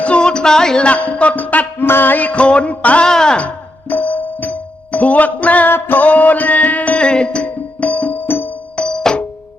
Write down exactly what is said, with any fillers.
สู้ตายหลักต้นตัดไม้โคนป่าพวกหน้าทน